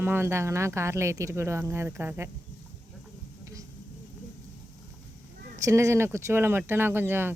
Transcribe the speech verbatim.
அம்மா வந்தாங்கன்னா காரில் ஏற்றிட்டு போயிடுவாங்க. அதுக்காக சின்ன சின்ன குச்சியோலை மட்டும் நான் கொஞ்சம்